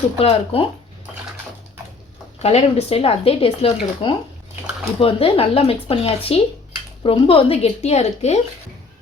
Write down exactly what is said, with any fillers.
சூப்பராக இருக்கும். கல்யாண வீட்டு ஸ்டைலில் அதே டேஸ்ட்டில் வந்துருக்கும். இப்போ வந்து நல்லா மிக்ஸ் பண்ணியாச்சு. ரொம்ப வந்து கெட்டியாக இருக்குது.